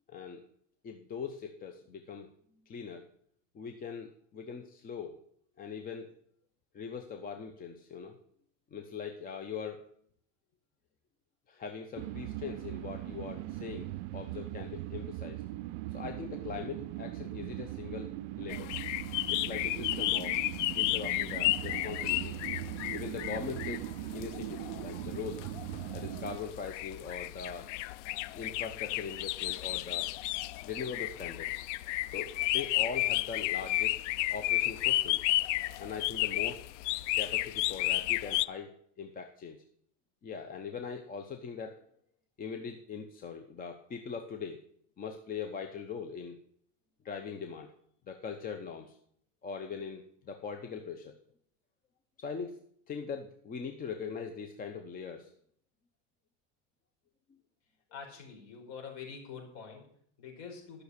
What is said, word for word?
And if those sectors become cleaner, we can we can slow and even reverse the warming trends, you know. Means like uh, you are having some restraints in what you are saying, observe can be emphasized. So I think the climate action isn't a single level. It's like a system of interlocking the responsibilities. Even the government takes initiatives like the roads, that is carbon pricing or the infrastructure investment or the renewable standards. So they all have the largest operational footprint and I think the most capacity for rapid and high impact change. Yeah, and even I also think that immediate in sorry, the people of today must play a vital role in driving demand, the culture norms, or even in the political pressure. So I need- think that we need to recognize these kind of layers. Actually, you got a very good point because to be